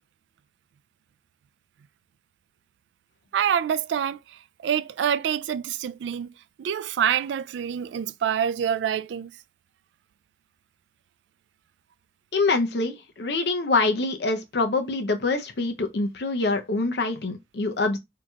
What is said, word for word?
I understand it uh, takes a discipline. Do you find that reading inspires your writings? Immensely, reading widely is probably the best way to improve your own writing. You observe